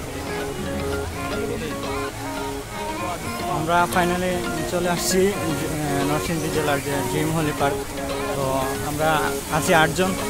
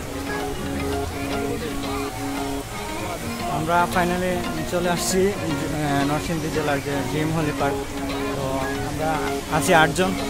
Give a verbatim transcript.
আমরা ফাইনালি চলে আসছি নরসিংদী জেলার যে ড্রিম হলি পার্ক। তো আমরা আছি আটজন।